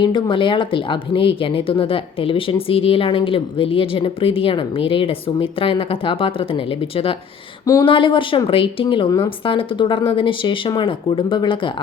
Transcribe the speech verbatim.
വീണ്ടും മലയാളത്തിൽ അഭിനയിക്കാൻ എത്തുന്നത്. ടെലിവിഷൻ സീരിയലാണെങ്കിലും വലിയ ജനപ്രീതിയാണ് മീരയുടെ സുമിത്ര എന്ന കഥാപാത്രത്തിന് ലഭിച്ചത്. മൂന്നാല് വർഷം റേറ്റിംഗിൽ ഒന്നാം സ്ഥാനത്ത് തുടർന്നതിന് ശേഷമാണ് കുടുംബവിളക്ക്